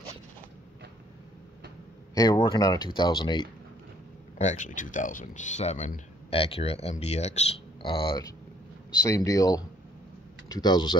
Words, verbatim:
Hey, we're working on a two thousand eight, actually two thousand seven Acura M D X. Uh, same deal, two thousand seven.